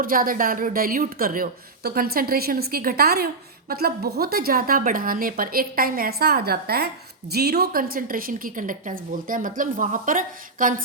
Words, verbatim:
और ज़्यादा डाल रहे हो, डाइल्यूट कर रहे हो, तो कंसंट्रेशन उसकी घटा रहे हो। मतलब बहुत ज़्यादा बढ़ाने पर एक टाइम ऐसा आ जाता है जीरो कंसंट्रेशन की कंडक्टेंस बोलते हैं, मतलब वहाँ पर